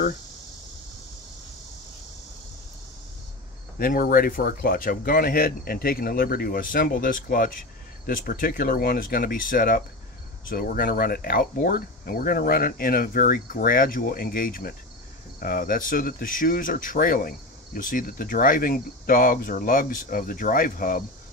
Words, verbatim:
Then we're ready for our clutch. I've gone ahead and taken the liberty to assemble this clutch. This particular one is going to be set up so that we're going to run it outboard, and we're going to run it in a very gradual engagement. Uh, that's so that the shoes are trailing. You'll see that the driving dogs or lugs of the drive hub